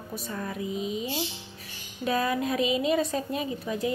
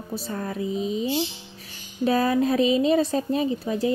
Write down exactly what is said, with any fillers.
aku saring. Dan hari ini resepnya gitu aja